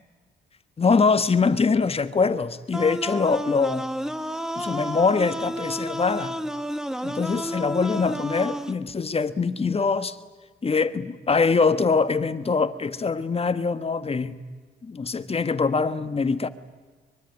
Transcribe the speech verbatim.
No, no, sí mantiene los recuerdos y de hecho lo lo su memoria está preservada. Entonces se la vuelven a poner y entonces ya es Mickey dos y eh, hay otro evento extraordinario, ¿no? De, no sé, tienen que probar un medicamento